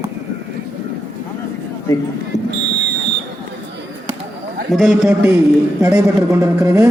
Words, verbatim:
முதல் போட்டி நடைபெற்றுக் கொண்டிருக்கிறது.